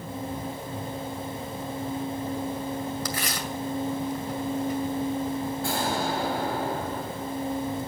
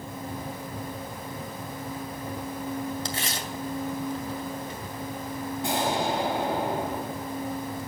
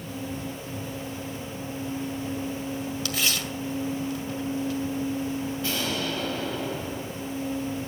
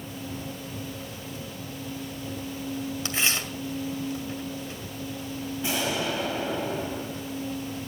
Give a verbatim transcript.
(no speech)